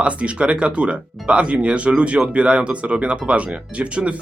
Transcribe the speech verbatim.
Pastisz, karykaturę. Bawi mnie, że ludzie odbierają to, co robię, na poważnie. Dziewczyny w